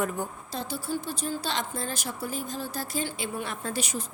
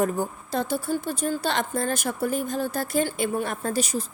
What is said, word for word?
করব। ততক্ষণ পর্যন্ত আপনারা সকলেই ভালো থাকেন এবং আপনাদের সুস্থ